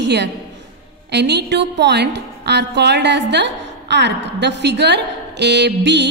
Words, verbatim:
here. Any two points are called as the arc. The figure A B